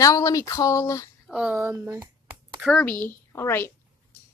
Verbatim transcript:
Now let me call um Kirby. All right.